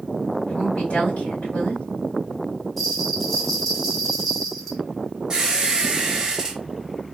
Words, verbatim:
It won't be delicate, will it?